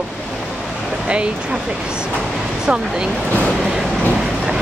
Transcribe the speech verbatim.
a traffic something.